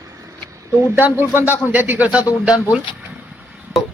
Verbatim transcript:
तो उड्डाण पूल पण दाखवून द्या, तिकडचा तो उड्डाण पूल.